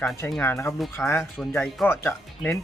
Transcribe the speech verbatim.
การใช้งานนะครับลูกค้าส่วนใหญ่ก็จะเน้น